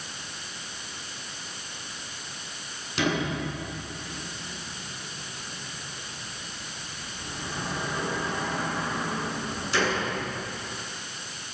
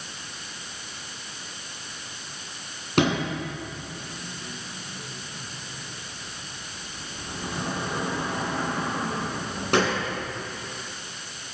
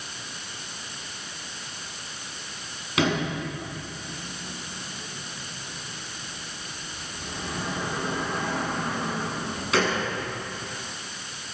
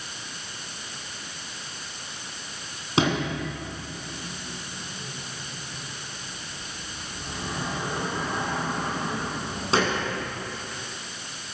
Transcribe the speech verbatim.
(no speech)